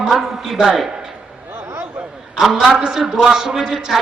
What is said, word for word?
মান কি বাই আল্লাহর কাছে দোয়া শুনে যে